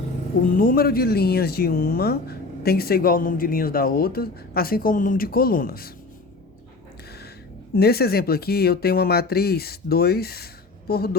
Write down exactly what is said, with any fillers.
o número de linhas de uma tem que ser igual ao número de linhas da outra, assim como o número de colunas. Nesse exemplo aqui, eu tenho uma matriz dois por dois.